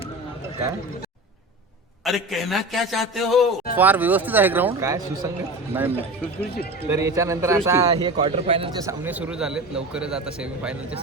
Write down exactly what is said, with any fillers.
काय अरे कहना क्या चाहते हो. फार व्यवस्थित आहे ग्राउंड. काय सुसंगत नाही. तर याच्यानंतर आता हे क्वार्टर फायनलचे सामने सुरू झालेत. लवकरच आता सेमी फायनलचे